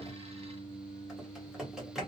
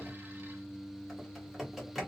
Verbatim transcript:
(no speech)